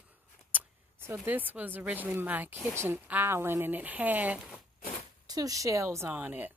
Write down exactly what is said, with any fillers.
So this was originally my kitchen island, and it had two shelves on it.